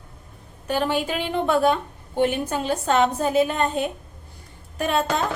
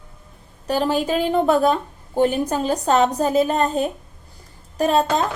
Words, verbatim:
तर मैत्रिणींनो बघा कोलिंग चांगलं साफ झालेलं आहे. तर आता